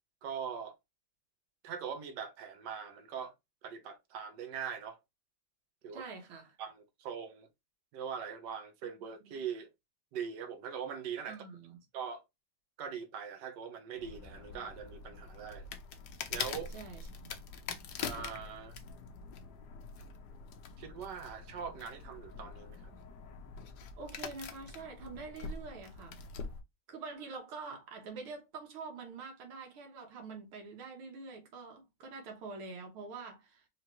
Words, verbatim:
ก็ถ้าเกิดว่ามีแบบแผนมามันก็ปฏิบัติตามได้ง่ายเนาะถือใช่ว่าค่ะวางโครงเรียกว่าอะไรวางเฟรมเวิร์กที่ดีครับผมถ้าเกิดว่ามันดีตั้งอืแต่ต้นมก็ก็ดีไปแต่ถ้าเกิดว่ามันไม่ดีเนี่ยอันนี้ก็อาจจะมีปัญหาได้แล้วใช่อ่าคิดว่าชอบงานที่ทำอยู่ตอนนี้ไหมครับโอเคนะคะใช่ทำได้เรื่อยๆอะค่ะคือบางทีเราก็อาจจะไม่ได้ต้องชอบมันมากก็ได้แค่เราทำมันไปได้เรื่อยๆก็ก็น่าจะพอแล้วเพราะว่า